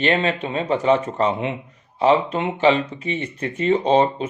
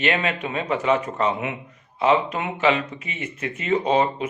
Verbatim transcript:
ये मैं तुम्हें बतला चुका हूँ। अब तुम कल्प की स्थिति और